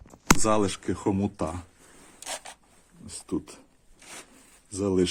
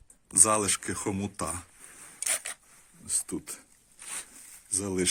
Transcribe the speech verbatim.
залишки хомута. Ось тут залишки.